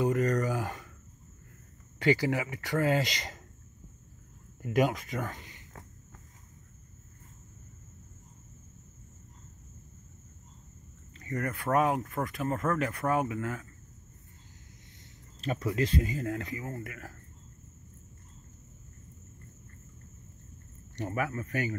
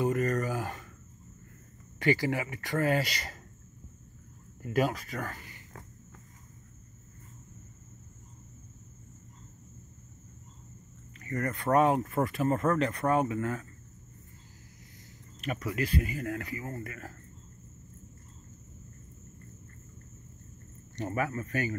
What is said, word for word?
So they're uh, picking up the trash, the dumpster. Hear that frog? First time I've heard that frog tonight. I'll put this in here now if you want it. Don't bite my finger.